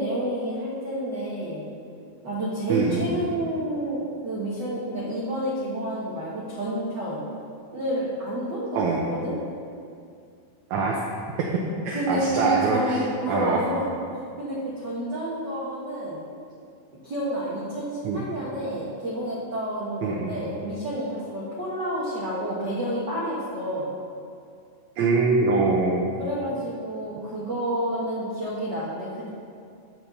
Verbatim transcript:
내용이긴 할 텐데 나도 제일 네네. 최근 그 미션 그러니까 이번에 개봉하는 거 말고 전편을 안 보고 어. 왔거든. 아, 아, 근데 진짜, 그 아, 그럼, 전, 어, 어, 근데 그 전전 거는 기억나. 음, 이천십팔 년에 개봉했던 음, 건데 미션 임파서블 폴아웃이라고 배경이 파리였어. 음, 어, 그래가지고 그거는 기억이 나는데 그